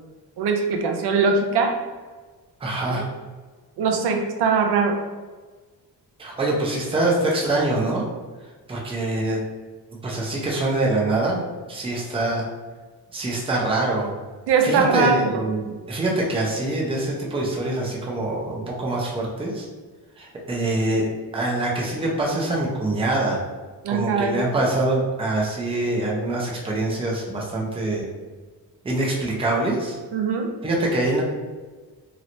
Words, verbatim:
una explicación lógica. Ajá. No sé, está raro. Oye, pues sí está, está extraño, ¿no? Porque, pues así que suene de la nada, sí está, sí está raro. Sí, está Fíjate, raro. fíjate que así, de ese tipo de historias así como un poco más fuertes, eh, a la que sí le pasa es a mi cuñada, como que le han Ajá. pasado así algunas experiencias bastante inexplicables. Ujú. Fíjate que ahí